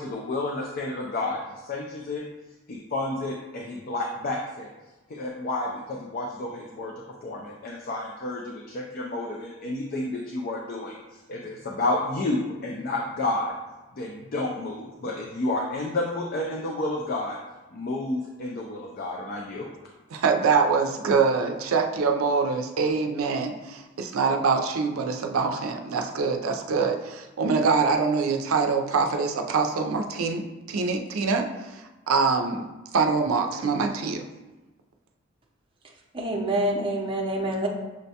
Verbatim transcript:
to the will and the standard of God. He sanctions it, he funds it, and he black backs it. Why? Because he watches over his word to perform it. And so I encourage you to check your motive in anything that you are doing. If it's about you and not God, then don't move. But if you are in the in the will of God, move in the will of God. And I yield. That was good. Check your motives. Amen. It's not about you, but it's about him. That's good. That's good. Woman of God, I don't know your title. Prophetess Apostle Martine Tina. Tina. Um, final remarks. My mic to you. Amen. Amen. Amen.